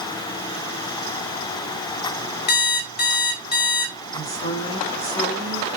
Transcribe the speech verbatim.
Slowly, slowly.